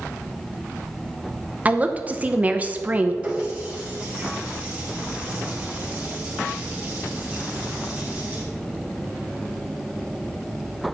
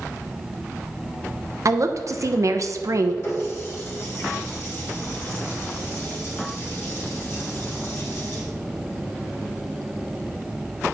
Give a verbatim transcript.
I looked to see the mare's spring.